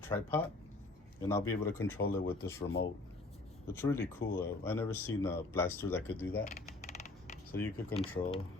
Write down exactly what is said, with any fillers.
tripod, and I'll be able to control it with this remote. It's really cool. I never seen a blaster that could do that. So you could control